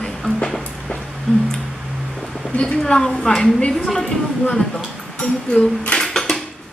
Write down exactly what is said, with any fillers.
Hmm. Dito na lang ako kain. Maybe makatimuguan na to. Thank you.